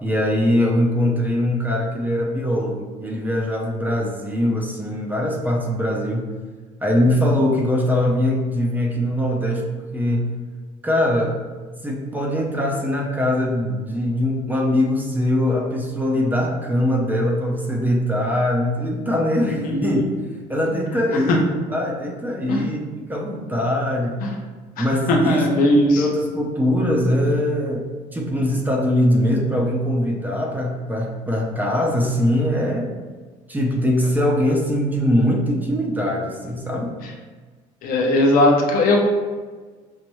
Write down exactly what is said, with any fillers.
E aí eu encontrei um cara que ele era biólogo. Ele viajava o Brasil, assim, várias partes do Brasil. Aí ele me falou que gostava de vir de vir aqui no Nordeste porque, cara, você pode entrar assim na casa de, de um amigo seu, a pessoa lhe dá a cama dela para você deitar, ele tá nem aí. Ela deita aí, vai, deita aí, fica à vontade. Mas É isso bem em isso. outras culturas, é, tipo nos Estados Unidos mesmo, para alguém convidar para casa, assim, é tipo, tem que ser alguém assim de muita intimidade, assim, sabe? É, exato. Eu,